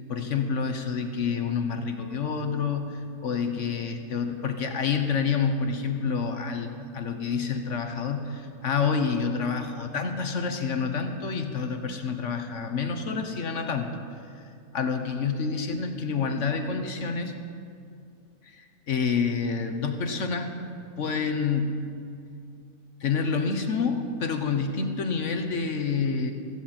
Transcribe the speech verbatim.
por ejemplo, eso de que uno es más rico que otro, o de que este otro, porque ahí entraríamos, por ejemplo, al, a lo que dice el trabajador. Ah, oye, yo trabajo tantas horas y gano tanto, y esta otra persona trabaja menos horas y gana tanto. A lo que yo estoy diciendo es que en igualdad de condiciones, eh, dos personas pueden tener lo mismo, pero con distinto nivel de